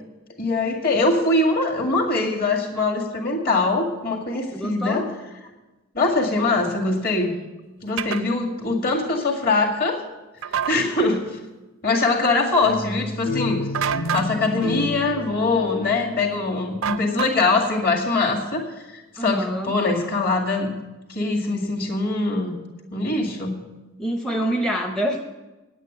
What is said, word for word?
E aí tem eu fui uma uma vez, eu acho, uma aula experimental com uma Você conhecida. gostou? Nossa, achei massa, gostei. Gostei, viu o tanto que eu sou fraca. Eu achava que eu era forte, viu? Tipo assim, faço academia, vou, né, pego um, um peso legal, assim, que eu acho massa. Só que, pô, Aham. na escalada, que isso, me senti um, um lixo. Um foi humilhada.